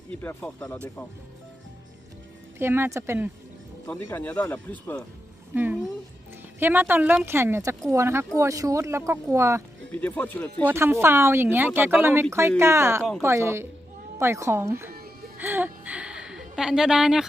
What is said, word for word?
hyper forte à la défense. พี่เอ็มมาจะเป็น Tandis qu'Agnada elle a plus peur. พี่เอ็มมาตอนเริ่มแข่งเนี่ยจะกลัวนะคะกลัวชูตแล้วก็กลัวกลัวทำฟาวล์อย่างเงี้ยแกก็เลยไม่ค่อยกล้าปล่อยปล่อยของแต่อัญญาดาเนี่ย